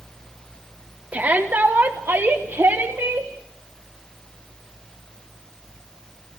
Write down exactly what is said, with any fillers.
Ten dollars? Are you kidding me?